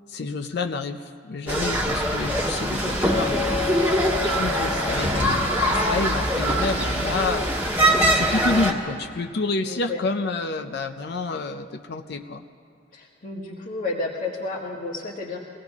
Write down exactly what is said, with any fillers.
Ces choses-là n'arrivent jamais de façon impossible. C'est plutôt bien, quoi. Tu peux tout réussir comme euh, bah, vraiment euh, te planter, quoi. Donc du coup, ouais, d'après toi, en gros, soit t'es bien